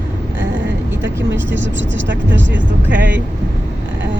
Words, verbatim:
i takie myśli, że przecież tak też jest okej.